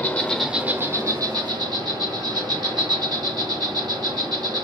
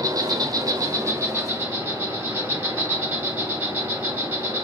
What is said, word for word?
(no speech)